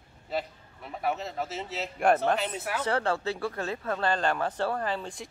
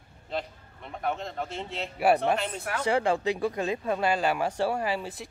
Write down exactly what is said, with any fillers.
Rồi, mình bắt đầu cái đầu tiên gì? Rồi, số hai mươi sáu. Số đầu tiên của clip hôm nay là mã số hai mươi sáu